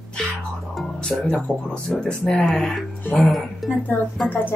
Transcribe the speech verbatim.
なるほど。そういう意味では心強いですね。うん。あと赤ちゃん